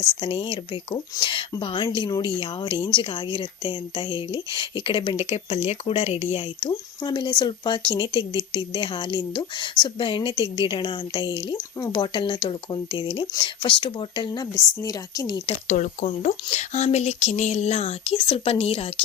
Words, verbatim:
ಕಲಿಸ್ತಾನೇ ಇರಬೇಕು. ಬಾಣಲಿ ನೋಡಿ ಯಾವ ರೇಂಜ್ಗೆ ಆಗಿರುತ್ತೆ ಅಂತ ಹೇಳಿ. ಈ ಕಡೆ ಬೆಂಡೆಕಾಯಿ ಪಲ್ಯ ಕೂಡ ರೆಡಿ ಆಯಿತು. ಆಮೇಲೆ ಸ್ವಲ್ಪ ಕಿನೆ ತೆಗೆದಿಟ್ಟಿದ್ದೆ ಹಾಲಿಂದು, ಸ್ವಲ್ಪ ಎಣ್ಣೆ ತೆಗೆದಿಡೋಣ ಅಂತ ಹೇಳಿ ಬಾಟಲ್ನ ತೊಳ್ಕೊತಿದ್ದೀನಿ. ಫಸ್ಟು ಬಾಟಲ್ನ ಬಿಸಿನೀರು ಹಾಕಿ ನೀಟಾಗಿ ತೊಳ್ಕೊಂಡು ಆಮೇಲೆ ಕೆನೆ ಎಲ್ಲ ಹಾಕಿ ಸ್ವಲ್ಪ ನೀರು ಹಾಕಿ